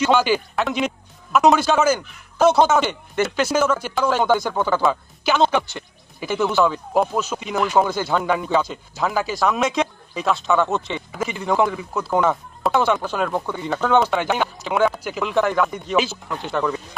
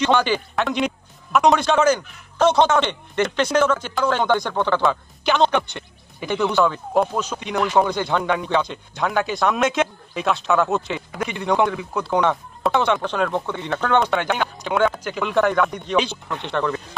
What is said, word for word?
কি আছে এখন যিনি আত্মপরিষ্কার করেন তারও ক্ষমতা আছে, দেশের প্রেসিডেন্ট আছে তারও ক্ষমতা, দেশের পতাকা তোলা কেন কাঁপছে? এটাই তো বুঝতে হবে। অপশক্তি তৃণমূল কংগ্রেসের ঝান্ডা নিয়ে আছে, ঝান্ডাকে সামনে রেখে এই কাজটা তারা করছে। দেখি যদি কংগ্রেসের বিক্ষোভ কোনা প্রশাসনের পক্ষ থেকে ব্যবস্থা নেয়, জানি না মনে হচ্ছে কলকাতায় রাজনীতি চেষ্টা করবে।